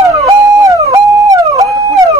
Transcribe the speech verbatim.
(no speech)